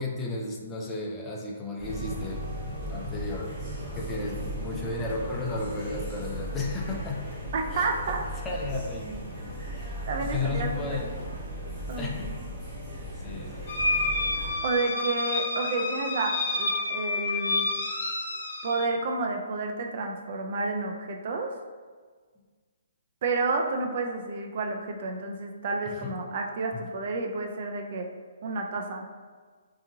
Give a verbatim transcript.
¿Qué tienes, no sé, así como el que hiciste anterior, que tienes mucho dinero pero no lo puedes gastar allá? Sería así. También no se puede. Sí. O de que, ok, tienes la, el poder como de poderte transformar en objetos, pero tú no puedes decidir cuál objeto, entonces tal vez como activas tu poder y puede ser de que una taza.